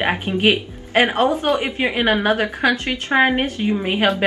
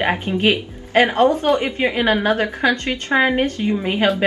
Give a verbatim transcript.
I can get. And also, if you're in another country trying this, you may have better